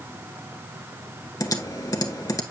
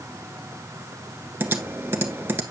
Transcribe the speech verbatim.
(no speech)